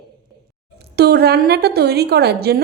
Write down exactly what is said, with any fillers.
তো রান্নাটা তৈরি করার জন্য